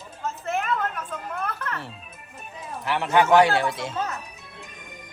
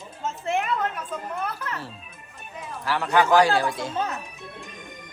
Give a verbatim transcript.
มาเซลล์กับสมมติพามันค่อยๆเลยเจ๊